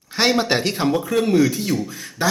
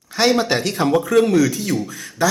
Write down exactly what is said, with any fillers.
ให้มาแต่ที่คำว่าเครื่องมือที่อยู่ด้าน